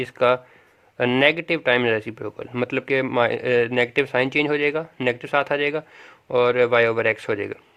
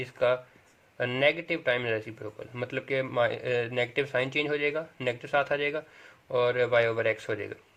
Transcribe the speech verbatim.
इसका negative time reciprocal, मतलब कि नेगेटिव साइन चेंज हो जाएगा, नेगेटिव साथ आ जाएगा और वाई ओवर एक्स हो जाएगा।